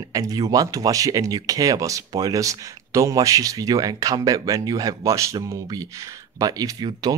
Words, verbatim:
and you want to watch it and you care about spoilers, don't watch this video and come back when you have watched the movie. But if you don't